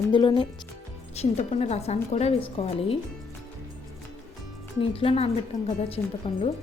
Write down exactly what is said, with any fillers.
ఇందులోనే చింతపండు రసాన్ని కూడా వేసుకోవాలి. నీటిలో నానబెట్టాం కదా చింతపండు,